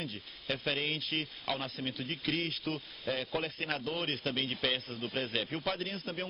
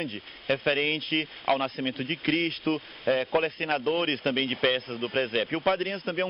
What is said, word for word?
referente ao nascimento de Cristo, é, colecionadores também de peças do presépio. E o Padrinhos também é um